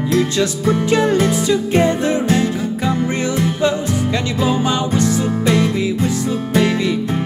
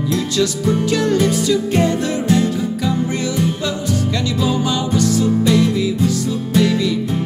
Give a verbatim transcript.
You just put your lips together and come real close. Can you blow my whistle, baby, whistle, baby?